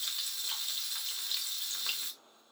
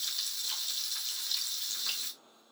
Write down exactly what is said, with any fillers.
(no speech)